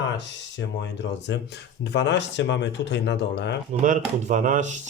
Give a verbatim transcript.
dwanaście, moi drodzy. dwanaście mamy tutaj na dole. W numerku dwanaście